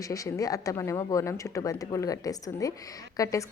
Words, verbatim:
చేసేసింది. అత్తమ్మనేమో బోనం చుట్టూ బంతి పూలు కట్టేస్తుంది. కట్టేసుకు